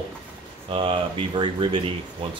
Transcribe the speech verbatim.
uh, be very ribbony once